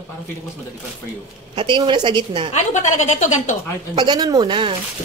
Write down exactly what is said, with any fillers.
Parang feeling mas madali para for you. Hatiin mo muna sa gitna. Ano ba talaga ganto ganto? Pag ganun muna.